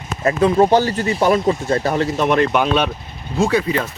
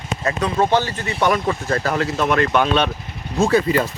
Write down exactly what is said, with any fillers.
একদম প্রপারলি যদি পালন করতে চাই তাহলে কিন্তু আমার এই বাংলার বুকে ফিরে আসতে